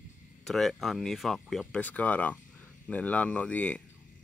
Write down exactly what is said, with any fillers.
tre anni fa qui a Pescara, nell'anno di